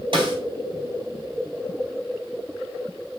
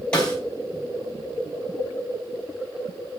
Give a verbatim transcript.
(no speech)